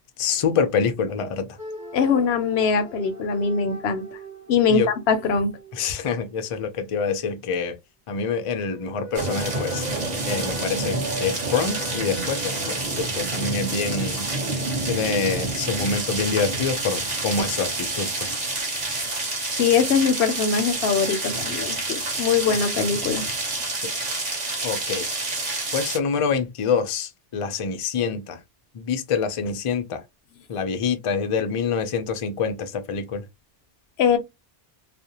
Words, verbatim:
Súper película, la verdad. Es una mega película, a mí me encanta. Y me Y yo, encanta Kronk. eso es lo que te iba a decir, que a mí me- el mejor personaje, pues, eh, me parece que es Kronk, y después, pues, que también es bien, tiene sus momentos bien divertidos por cómo es su actitud, pues. Sí, ese es mi personaje favorito también. Sí, muy buena película. Sí. Ok. Puesto número veintidós, La Cenicienta. ¿Viste La Cenicienta? La viejita, es del mil novecientos cincuenta esta película.